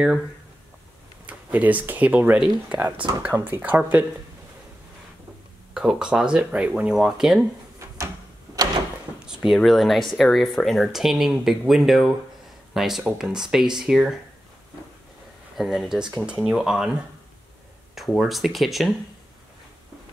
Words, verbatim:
Here it is cable ready. Got some comfy carpet, coat closet right when you walk in. This will be a really nice area for entertaining. Big window, nice open space here. And then it does continue on towards the kitchen.